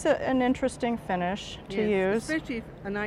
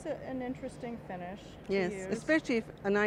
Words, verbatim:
It's a, an interesting finish to yes, use. Especially if a